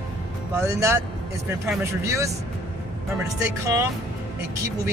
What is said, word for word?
Other than that, it's been Primus Reviews. Remember to stay calm and keep moving.